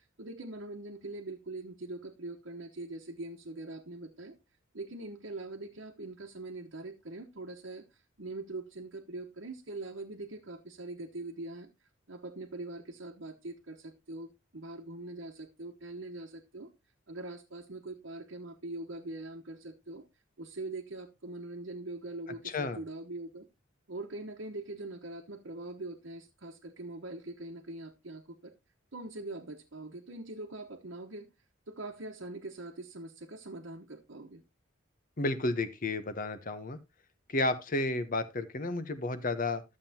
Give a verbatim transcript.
तो देखिए मनोरंजन के लिए बिल्कुल इन चीज़ों का प्रयोग करना चाहिए, जैसे गेम्स वगैरह आपने बताए। लेकिन इनके अलावा देखिए आप इनका समय निर्धारित करें और थोड़ा-सा नियमित रूप से इनका प्रयोग करें। इसके अलावा भी देखिए काफ़ी सारी गतिविधियाँ हैं। आप अपने परिवार के साथ बातचीत कर सकते हो, बाहर घूमने जा सकते हो, टहलने जा सकते हो। अगर आस-पास में कोई पार्क है, वहाँ पे योगा व्यायाम कर सकते हो। उससे भी देखिए आपको मनोरंजन भी होगा, लोगों के अच्छा। साथ जुड़ाव भी होगा। और कहीं न कहीं देखिए जो नकारात्मक प्रभाव भी होते हैं, इस ख़ास करके मोबाइल के कहीं न कहीं आपकी आँखों पर, तो उनसे भी आप बच पाओगे। तो इन चीज़ों को आप अपनाओगे, तो काफ़ी आसानी के साथ इस समस्या का समाधान कर पाओगे। बिल्कुल, देखिए बताना चाहूँगा कि आपसे बात करके ना मुझे बहुत ज़्यादा